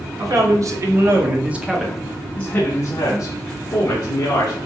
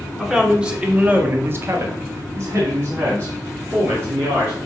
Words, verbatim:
I found him sitting alone in his cabin, his head in his hands, tormenting the eyes